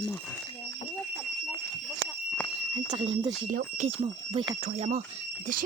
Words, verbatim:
Mo. Anh chắc liền được xí lâu, cái mo, với cả trò ya mo, cái